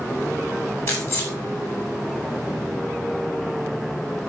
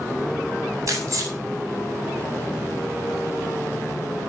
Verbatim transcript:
(no speech)